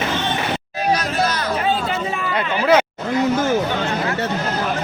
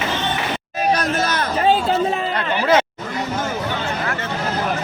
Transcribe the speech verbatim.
తమ్ముడు